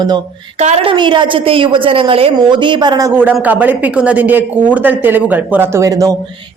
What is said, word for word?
കാരണം ഈ രാജ്യത്തെ യുവജനങ്ങളെ മോദി ഭരണകൂടം കബളിപ്പിക്കുന്നതിന്റെ കൂടുതൽ തെളിവുകൾ പുറത്തുവരുന്നു.